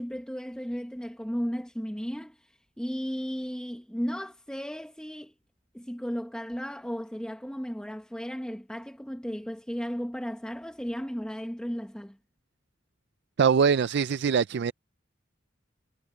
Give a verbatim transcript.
Siempre tuve el sueño de tener como una chimenea y no sé si, si colocarla o sería como mejor afuera en el patio, como te digo, si hay algo para asar o sería mejor adentro en la sala. Está bueno, sí, sí, sí, la chimenea